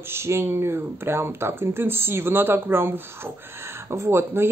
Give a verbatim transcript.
очень прям так интенсивно, так прям вот, но